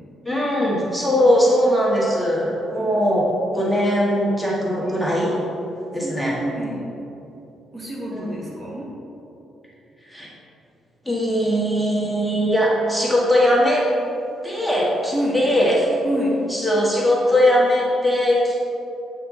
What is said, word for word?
うん、そう、そうなんです。もうごねん弱ぐらいですね。はい。お仕事でうん。すか？いや、仕事辞めてきはい。て、はい。そう、仕事辞めてき